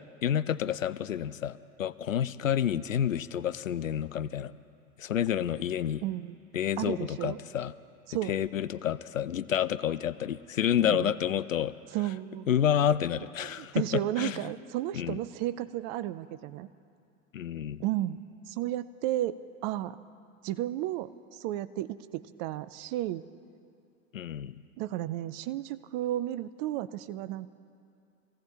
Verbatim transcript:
夜中とか散歩しててもさ、うわこの光に全部人が住んでんのかみたいな。それぞれの家にうん。冷あ蔵庫とるでしょ？かあってさ、でそう。テーブルとかあってさ、ギターとか置いてあったりするんだろうなって思うと、そう。うわーってなる。でしょ？なんか、その人のうん。生活があるわけじゃない？うん。うん。そうやって、ああ、自分もそうやって生きてきたし、うん。だからね、新宿を見ると、私はなん